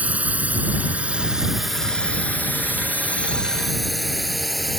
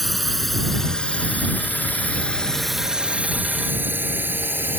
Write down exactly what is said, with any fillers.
(no speech)